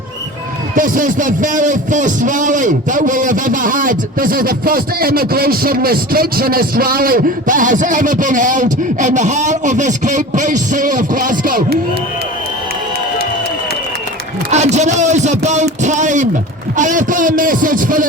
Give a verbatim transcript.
This is the very first rally that we have ever had. This is the first immigration restrictionist rally that has ever been held in the heart of this great British city of Glasgow. And you know, it's about time. And I've got a message for the